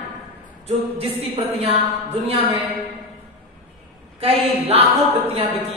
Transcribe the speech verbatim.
जो जिसकी प्रतियां दुनिया में कई लाखों प्रतियां बिकी